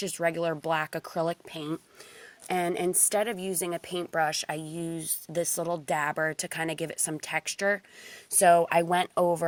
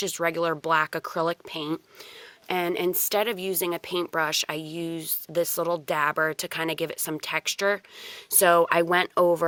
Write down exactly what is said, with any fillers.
just regular black acrylic paint. And instead of using a paintbrush, I used this little dabber to kind of give it some texture. So I went over